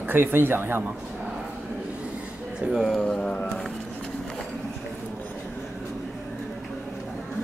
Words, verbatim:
可以分享一下吗？这个。